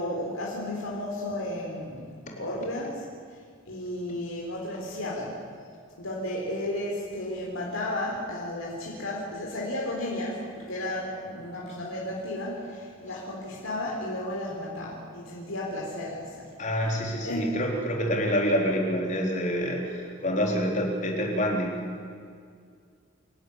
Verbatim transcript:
Un caso muy famoso en Orleans y otro en Seattle, donde él este, mataba a las chicas, salía con ellas, porque era una persona muy atractiva, las conquistaba y luego las mataba y sentía placer de hacerlo. Ah, sí, sí, sí, Eh, creo, creo que también la vi la película, es de cuando hace de Ted, de Ted Bundy.